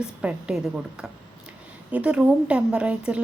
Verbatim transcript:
Spread ചെയ്ത് കൊടുക്കുക. ഇത് റൂം ടെമ്പറേച്ചറിൽ